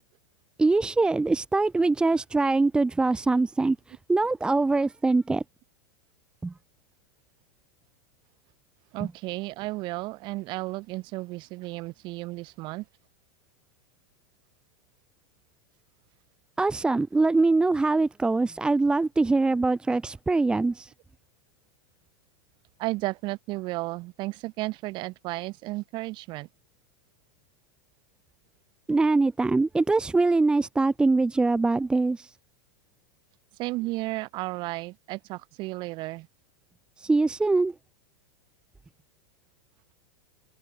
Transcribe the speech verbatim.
You should start with just trying to draw something. Don't overthink it. Okay, I will, and I'll look into visiting a museum this month. Awesome. Let me know how it goes. I'd love to hear about your experience. I definitely will. Thanks again for the advice and encouragement. Anytime. It was really nice talking with you about this. Same here. All right. I talk to you later. See you soon.